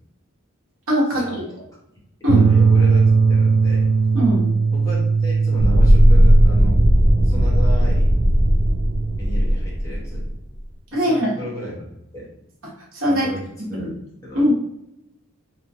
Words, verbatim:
あ、牡蠣とか。うん。で汚れがついてるんで、うん。僕っていつも生食、あの、細長いビニールに入ってるやつ、3はいはい。袋ぐらい買ってあ、そんなに買って食べるんですけど、うん。